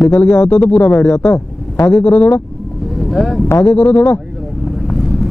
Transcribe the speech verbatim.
निकल के आता तो पूरा बैठ जाता। आगे करो थोड़ा, आगे करो थोड़ा।